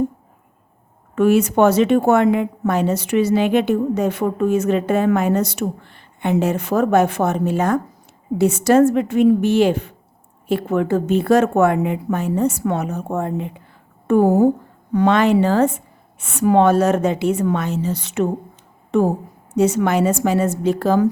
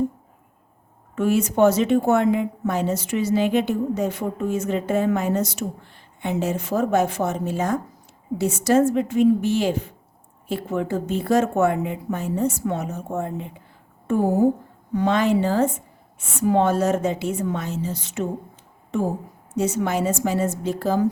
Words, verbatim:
two is positive coordinate, minus two is negative, therefore two is greater than minus two, and therefore by formula distance between B F equal to bigger coordinate minus smaller coordinate. two minus smaller, that is minus two. two. This minus minus becomes